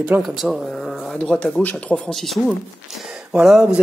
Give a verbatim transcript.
Plein comme ça, à droite, à gauche, à trois francs six sous. Voilà, vous